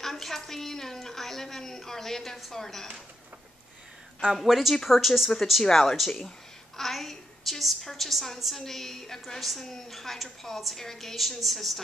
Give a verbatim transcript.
I'm Kathleen and I live in Orlando, Florida. Um, what did you purchase with the chew allergy? I just purchased on Sunday a Grosson Hydropulse irrigation system.